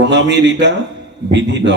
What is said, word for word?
প্রণামীর এটা বিধি নয়।